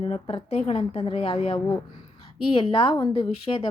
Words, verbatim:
ಪ್ರತ್ಯಯಗಳಂತಂದರೆ ಯಾವ್ಯಾವು, ಈ ಎಲ್ಲ ಒಂದು ವಿಷಯದ